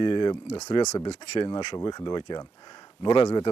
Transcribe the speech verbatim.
и средства обеспечения нашего выхода в океан. Но разве это